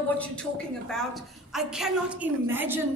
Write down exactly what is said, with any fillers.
what you're talking about. I cannot imagine